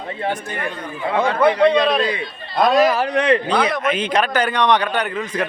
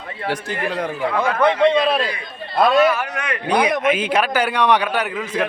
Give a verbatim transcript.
நீங்க கரெக்டா இருங்க, ஆமா கரெக்டா இருக்கு ரூல்ஸ்.